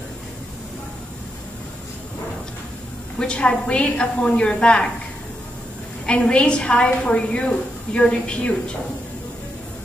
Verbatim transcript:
which had weighed upon your back, and raised high for you your repute.